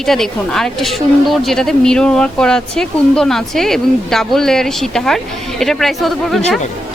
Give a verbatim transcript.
এটা দেখুন আরেকটা সুন্দর যেটাতে মিরর ওয়ার্ক করা আছে, কুন্দন আছে এবং ডাবল লেয়ারের সীতাহার। এটা প্রাইস কত পড়বে?